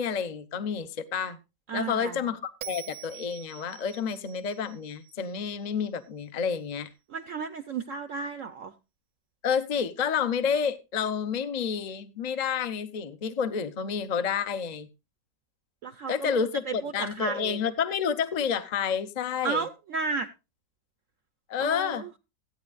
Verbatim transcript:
อะไรอย่างงี้ก็มีใช่เปล่า? อแล้วเขาก็จะมา า compare กับตัวเองไงว่า เฮ้ย ทำไมฉันไม่ได้แบบเนี้ย ฉันไม่ ไม่มีแบบเนี้ย อะไรอย่างเงี้ย มันทำให้เป็นซึมเศร้าได้เหรอ? เออ สิ ก็เราไม่ได้ เราไม่มี ไม่ได้ในสิ่งที่คนอื่นเขามีเขาได้ไง แล้วเขาก็ไมก็จะ่รูรู้้จสึะกดดไปพูดกัับใคร นตัวเอง แล้วก็ไม่รู้จะคุยกับใคร ใชอ้าว ่ หนัก เอเออ อ